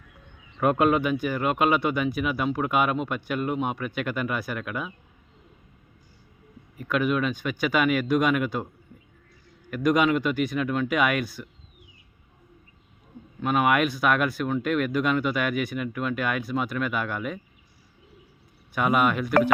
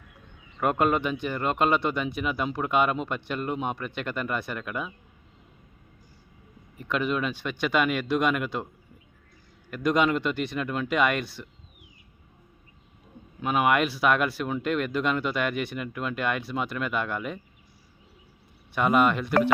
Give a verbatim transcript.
రోకల్లో దంచి రోకళ్ళతో దంచిన దంపుడు కారము పచ్చళ్ళు మా ప్రత్యేకతను రాశారు అక్కడ. ఇక్కడ చూడండి, స్వచ్ఛత అని ఎద్దుగానుగతో ఎద్దుగానుగతో తీసినటువంటి ఆయిల్స్. మనం ఆయిల్స్ తాగాల్సి ఉంటే ఎద్దుగానుగతో తయారు చేసినటువంటి ఆయిల్స్ మాత్రమే తాగాలి. చాలా హెల్త్కి